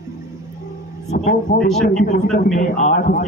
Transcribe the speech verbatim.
देशक की पुस्तक में आठ